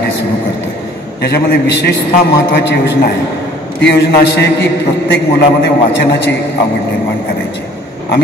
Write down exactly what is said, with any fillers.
सुरू करतो, ज्याच्यामध्ये विशेषतः महत्त्वाची योजना आहे ती योजना अशी आहे की प्रत्येक मुलामध्ये वाचनाची आवड निर्माण करायची.